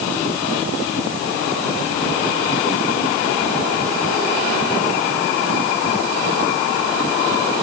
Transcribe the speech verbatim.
(no speech)